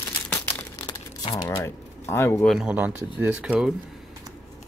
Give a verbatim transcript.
All right, I will go ahead and hold on to this code.